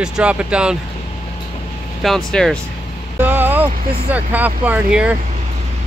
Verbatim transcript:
Just drop it down downstairs. So this is our calf barn here.